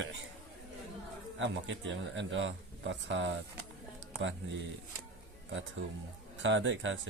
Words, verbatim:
อ้าวหมอกเตรียมอันรอปลาคาปลาดีปลาทุมคาได้คาเซ